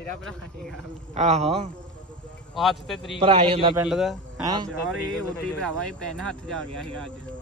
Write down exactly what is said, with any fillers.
ਤੇਰਾ ਭਰਾ ਹੈਗਾ ਆਹੋ ਹੱਥ ਤੇ ਤਰੀਕ ਭਰਾ ਹੀ ਹੁੰਦਾ ਪਿੰਡ ਦਾ ਹੈ ਔਰ ਇਹ ਉੱਤੇ ਭਰਾਵਾ ਇਹ ਪੈਨ ਹੱਥ ਜਾ ਗਿਆ ਸੀਗਾ ਅੱਜ